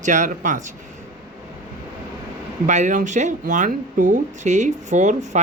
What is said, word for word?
চার পাঁচ, বাইরের অংশে one two three four five